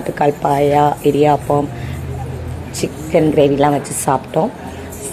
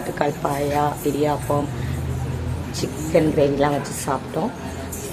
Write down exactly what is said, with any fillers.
கல்பாயா, idiyappam, chicken கிரேவிலாம் வச்சு சாப்பிட்டோம்.